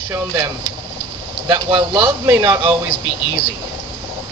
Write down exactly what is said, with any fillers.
Shown them that while love may not always be easy,